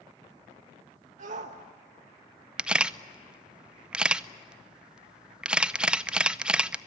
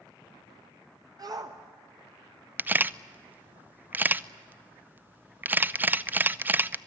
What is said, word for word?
(no speech)